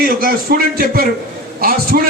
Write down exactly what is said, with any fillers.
ఒక స్టూడెంట్ చెప్పారు, ఆ స్టూడెంట్